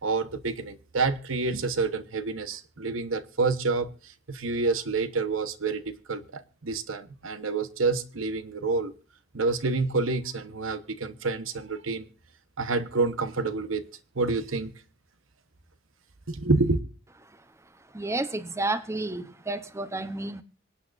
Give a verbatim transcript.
or the beginning. That creates a certain heaviness. Leaving that first job a few years later was very difficult at this time, and I was just leaving a role. And I was leaving colleagues and who have become friends and routine I had grown comfortable with. What do you think? Yes, exactly. That's what I mean.